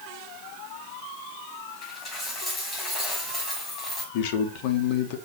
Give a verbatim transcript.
He showed plainly the